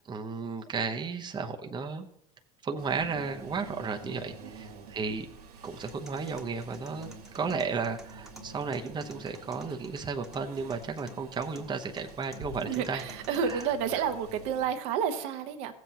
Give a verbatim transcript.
Ừm, cái xã hội nó phân hóa ra quá rõ rệt như vậy thì cũng sẽ phân hóa giàu nghèo và nó có lẽ là sau này chúng ta cũng sẽ có được những cái cyberpunk nhưng mà chắc là con cháu của chúng ta sẽ trải qua chứ không phải là chúng ta. Ừ, đúng rồi, nó sẽ là một cái tương lai khá là xa đấy nhỉ?